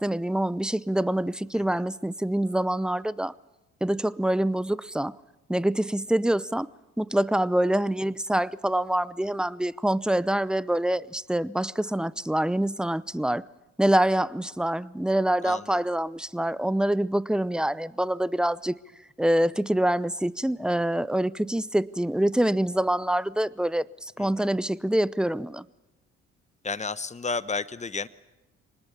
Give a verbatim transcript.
istemediğim ama bir şekilde bana bir fikir vermesini istediğim zamanlarda da ya da çok moralim bozuksa, negatif hissediyorsam mutlaka, böyle, hani, yeni bir sergi falan var mı diye hemen bir kontrol eder ve, böyle, işte, başka sanatçılar, yeni sanatçılar neler yapmışlar, nerelerden Anladım. faydalanmışlar, onlara bir bakarım, yani. Bana da birazcık, eee, fikir vermesi için. Eee, öyle kötü hissettiğim, üretemediğim zamanlarda da, böyle, Hı hı. spontane bir şekilde yapıyorum bunu. Yani, aslında belki de gen